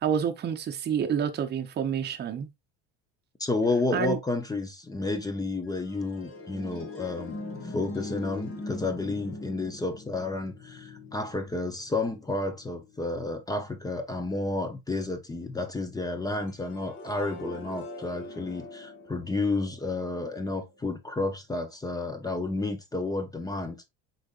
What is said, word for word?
I was open to see a lot of information. So what what what And countries majorly were you, you know, um, focusing on? Because I believe in the sub-Saharan Africa, some parts of uh, Africa are more deserty. That is, their lands are not arable enough to actually produce uh, enough food crops that's uh, that would meet the world demand.